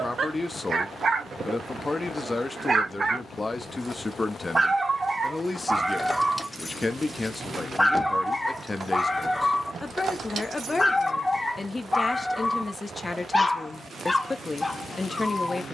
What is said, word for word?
Property is sold, but if a party desires to live there, he applies to the superintendent, and a lease is given, which can be canceled by either party at ten days' notice. A burglar, a burglar! And he dashed into Missus Chatterton's room as quickly, and turning away from